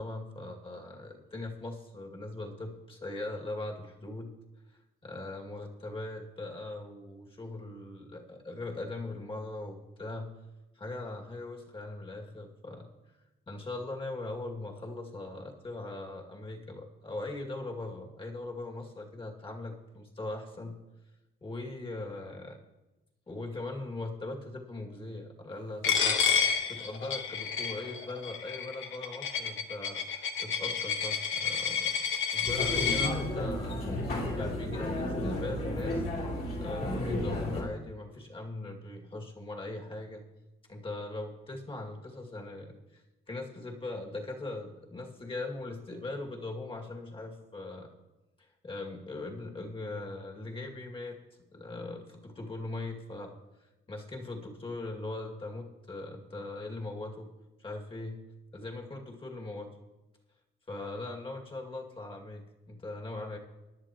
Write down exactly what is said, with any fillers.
طبعا فالدنيا في مصر بالنسبة للطب سيئة لأبعد الحدود. آه، مرتبات بقى وشغل غير آدمي بالمرة وبتاع. حاجة حاجة وسخة يعني من الآخر. فإن شاء الله ناوي أول ما أخلص أطير على أمريكا بقى أو أي دولة برا، أي دولة برا مصر أكيد هتعاملك بمستوى أحسن. و آه، وكمان المرتبات هتبقى مجزية، على الأقل هتبقى بتقدرك كدكتور. أي بلد أي بلد برا مصر أنت بتتقدر صح. آه، البلد هنا أنت لا في جهاز استقبال هناك. آه، في ضابط عادي، مفيش أمن بيحوشهم ولا أي حاجة. أنت لو بتسمع عن القصص يعني، في ناس بتبقى دكاترة، ناس جاية لهم الاستقبال وبيضربوهم عشان مش عارف آه، آم، ابن- آه، اللي جاي بيه مات. آه، فالدكتور بيقول له ميت، فماسكين في الدكتور اللي هو انت موت. آه، انت ايه اللي موته؟ مش عارف ايه، زي ما يكون الدكتور اللي موته. فلا، أنا ناوي ان شاء الله اطلع على امريكا. انت ناوي على ايه؟